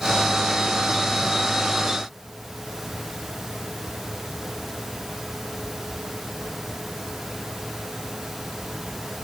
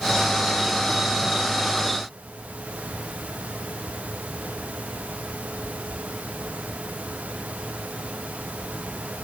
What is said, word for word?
(no speech)